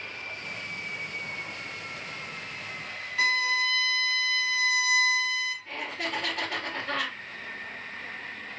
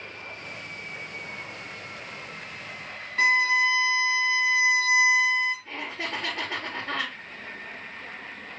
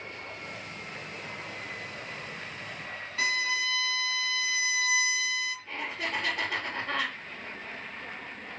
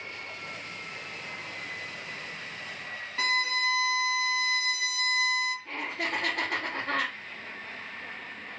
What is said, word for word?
(no speech)